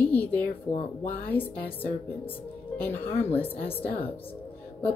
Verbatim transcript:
Be ye therefore wise as serpents, and harmless as doves. But